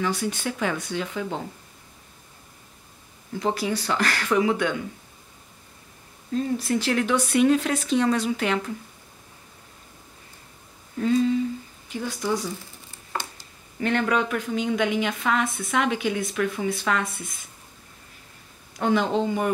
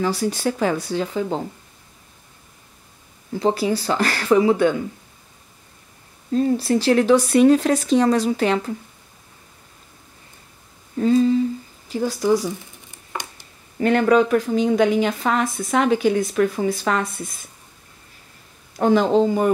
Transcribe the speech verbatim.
Não senti sequelas, isso já foi bom. Um pouquinho só, foi mudando. Hum, senti ele docinho e fresquinho ao mesmo tempo. Hum, que gostoso. Me lembrou o perfuminho da linha Face, sabe aqueles perfumes Faces? Ou não, ou More